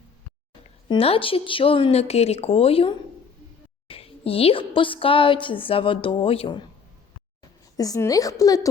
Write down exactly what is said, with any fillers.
Наче човники рікою, їх пускають за водою. З них плетуть